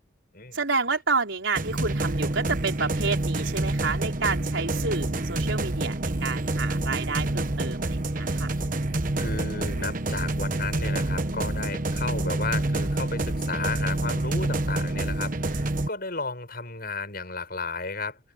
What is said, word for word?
อืม แสดงว่าตอนนี้งานที่คุณทำอยู่ก็จะเป็นประเภทนี้ใช่ไหมคะ? ในการใช้สื่อ Social Media ในการหารายได้เพิ่มเติม อะไรอย่างเงี้ยค่ะ คือนับจากวันนั้นเนี่ยนะครับ ก็ได้เข้าแบบว่า คือเข้าไปศึกษาหาความรู้ต่าง ๆ เนี่ยนะครับ ก็ได้ลองทำงานอย่างหลากหลายครับ